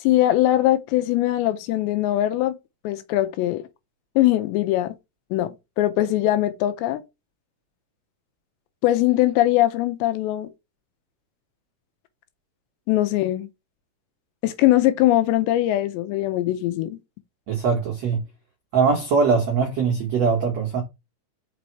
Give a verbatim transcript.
Sí, la la verdad que si me da la opción de no verlo, pues creo que diría no. Pero pues si ya me toca, pues intentaría afrontarlo, no sé, es que no sé cómo afrontaría eso, sería muy difícil. Exacto, sí. Además sola, o sea, no es que ni siquiera otra persona.